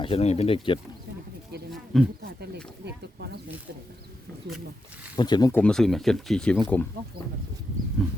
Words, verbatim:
เช่นนี้เป็นเลขเจ็ดคนเขียนวงกลมมาซื้อไหมเขียนขีดขีดวงกลม